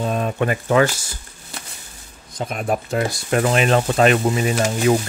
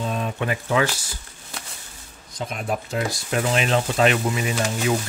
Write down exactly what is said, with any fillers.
uh, connectors saka adapters. Pero ngayon lang po tayo bumili ng U